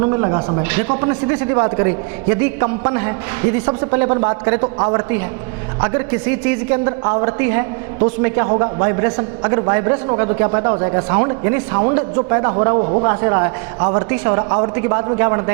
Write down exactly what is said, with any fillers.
में लगा समय। देखो अपन ने सीधी सीधी बात करी, यदि कंपन है, यदि सबसे पहले अपन बात करें तो आवर्ती है। अगर किसी चीज़ के अंदर आवर्ती है तो उसमें क्या होगा, वाइब्रेशन। अगर वाइब्रेशन होगा तो क्या पैदा हो जाएगा, साउंड। यानी साउंड जो पैदा हो रहा है वो हो कहाँ से रहा है, आवर्ती से हो रहा है। आवर्ती की बात में क्या बनते हैं,